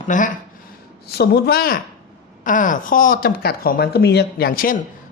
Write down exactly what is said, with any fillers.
นะฮะสมมุติว่าอ่าข้อจำกัดของมันก็มีอย่างเช่น